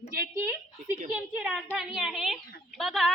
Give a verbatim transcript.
जे की सिक्कीमची राजधानी आहे. बघा